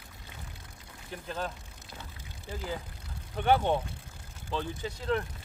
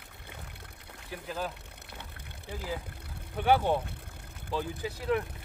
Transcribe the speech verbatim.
지금 제가 여기에 허가고 뭐 유채씨를